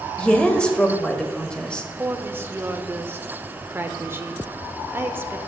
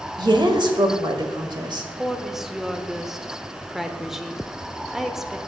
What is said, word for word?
Yeah, this broke my big conscious. Poor Miss Yorgos, cried Brigitte. I expected